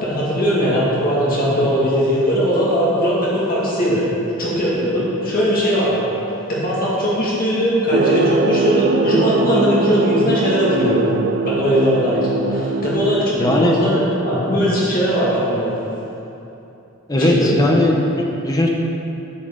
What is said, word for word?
Hatırlıyorum yani Avrupa'da Şampiyonlar Ligi izlediğim yılları. O zaman Arda Turan takımın parçasıydı. Çok iyi hatırlıyorum. Şöyle bir şey vardı. Defans hattı çok güçlüydü. Kalecileri çok güçlüydü. Hücum hattından da bir kurabildiğimizden şeyler hatırlıyorum. Ben o yıllara dair. Tabii o da çok yani, böyle şeyler var kafamda. Evet yani düşün